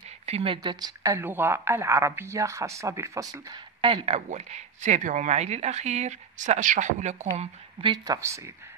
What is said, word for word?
في مادة اللغة العربية خاصة بالفصل الأول. تابعوا معي للأخير، سأشرح لكم بالتفصيل.